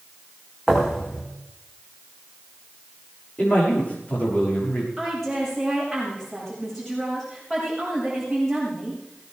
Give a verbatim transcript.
In my youth, Father William... I dare say I am excited, Mister Gerard, by the honour that has been done me.